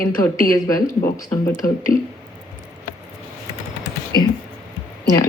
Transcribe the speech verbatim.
in thirty as well, box number thirty. Yeah. Yeah.